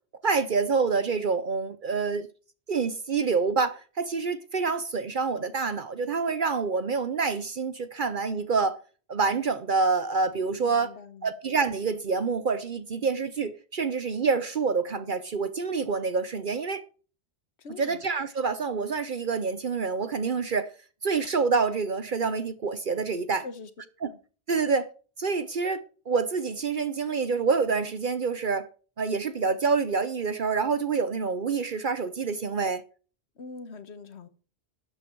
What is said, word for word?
快节奏的这种，呃，信息流吧，它其实非常损伤我的大脑。就它会让我没有耐心去看完一个完整的，呃，比如说，呃明白明白。B 站的一个节目，或者是一集电视剧，甚至是一页儿书我都看不下去。我经历过那个瞬间，因为我觉得这真的吗？样儿说吧，算我算是一个年轻人，我肯定是最受到这个社交媒体裹挟的这一代。是是是。对对对，所以其实我自己亲身经历，就是我有一段时间就是，呃，也是比较焦虑、比较抑郁的时候，然后就会有那种无意识刷手机的行为。嗯，很正常。